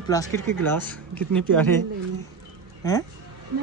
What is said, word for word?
Plastic के गिलास कितने प्यारे हैं।